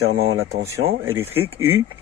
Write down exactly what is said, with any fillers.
Concernant la tension électrique U,